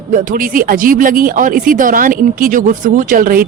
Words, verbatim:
थोड़ी सी अजीब लगी और इसी दौरान इनकी जो गुफ्तगू चल रही